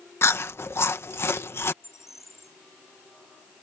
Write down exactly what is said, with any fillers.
(no speech)